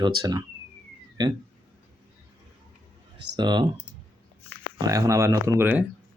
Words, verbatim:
হচ্ছে না। ওকে, সো আমরা এখন আবার নতুন করে